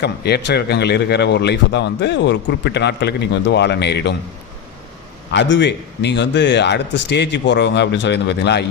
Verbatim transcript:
Come ஏற்ற இறக்கங்கள் இருக்கிற ஒரு லைஃப்பை தான் வந்து ஒரு குறிப்பிட்ட நாட்களுக்கு நீங்கள் வந்து வாழ நேரிடும். அதுவே நீங்கள் வந்து அடுத்த ஸ்டேஜ் போகிறவங்க அப்படின்னு சொல்லி பார்த்தீங்களா,